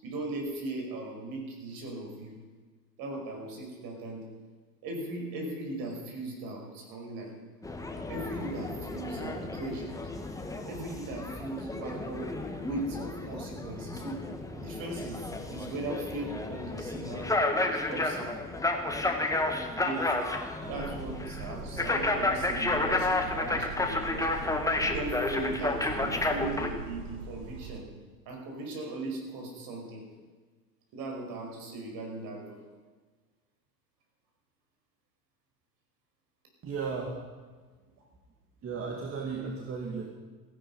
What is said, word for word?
You don't let fear um, make decision of you. That's what I will say to that. And every every leader feels doubt. I'm like every leader feels pressure. Every leader feels weight of consequences. So the difference is whether fear. So, ladies and gentlemen, that was something else. That was. If they come back next year, we're going to ask them if they could possibly do a formation of those if it's not too much trouble. Conviction. And conviction always costs something. So that's what I have to say regarding that. Yeah. Yeah, I totally, I totally get